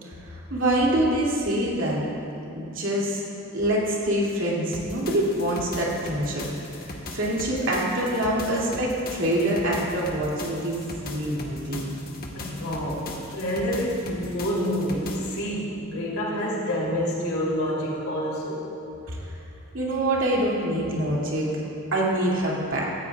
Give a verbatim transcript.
Why do they say that? Just let's stay friends. Nobody wants that friendship. Friendship after love is like trailer after watch with the full movie. Oh, rather it more moving. See, breakup has damaged your logic also. You know what? I don't need logic. I need her back.